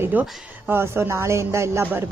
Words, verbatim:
ಇದು. ಸೊ ನಾಳೆಯಿಂದ ಎಲ್ಲ ಬರ್ಬೋದು.